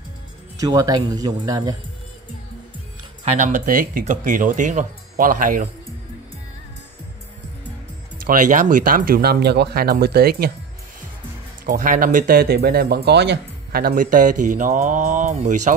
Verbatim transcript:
chua tay người dùng Việt Nam nha. hai năm mươi tê ích thì cực kỳ nổi tiếng rồi, quá là hay rồi. Con này giá mười tám triệu năm nha, có hai năm mươi tê ích nha. Còn hai năm mươi tê thì bên em vẫn có nha. hai năm mươi tê thì nó mười sáu